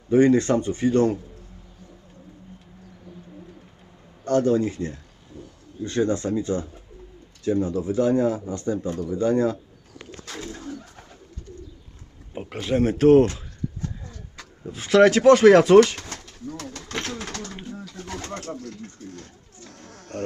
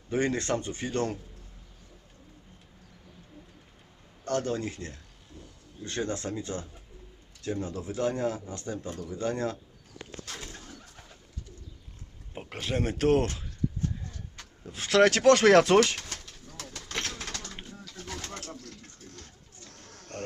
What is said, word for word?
Do innych samców idą, a do nich nie. Już jedna samica ciemna do wydania, następna do wydania. Pokażemy tu. Wczoraj ci poszły, Jacuś? No, to jest tego